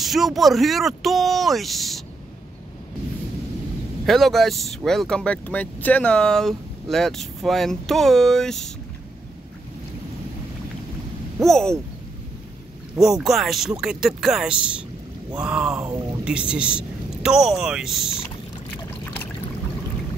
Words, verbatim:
Superhero Toys. Hello guys, welcome back to my channel. Let's find toys. Whoa, whoa guys, look at that guys. Wow, this is toys.